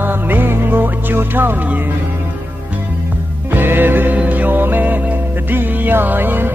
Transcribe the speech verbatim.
မင်းကိုအကျိုးထောက်ရင်ဘယ်သူညော်မဲတတိယရင်